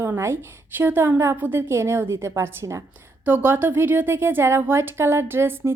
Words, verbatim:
নাই, সেহেতু আমরা আপুদেরকে এনেও দিতে পারছি না। তো গত ভিডিও থেকে যারা হোয়াইট কালার ড্রেস